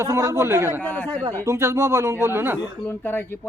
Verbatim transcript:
समोरच बोललोय का? तुमच्याच मोबाईलवरून बोललो ना. करायची